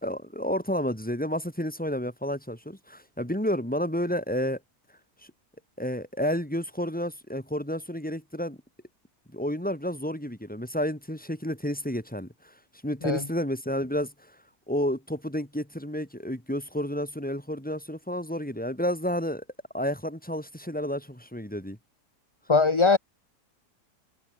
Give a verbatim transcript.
e, ortalama düzeyde masa tenisi oynamaya falan çalışıyoruz. Ya bilmiyorum, bana böyle e, şu- e, el göz koordinasyon, koordinasyonu gerektiren oyunlar biraz zor gibi geliyor. Mesela aynı te- şekilde tenis de geçerli. Şimdi Evet. teniste de mesela hani biraz o topu denk getirmek, e, göz koordinasyonu, el koordinasyonu falan zor geliyor. Yani biraz daha hani ayakların çalıştığı şeyler daha çok hoşuma gidiyor diyeyim. Fa- Yani